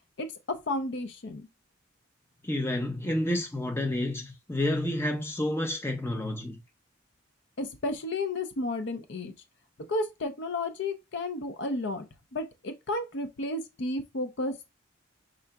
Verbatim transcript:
It's a foundation. Even in this modern age where we have so much technology. Especially in this modern age, because technology can do a lot but it can't replace deep focus